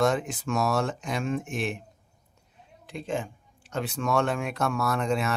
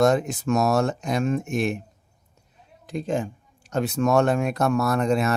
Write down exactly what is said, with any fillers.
पर small M A, ठीक है। अब स्मॉल एम ए का मान अगर यहाँ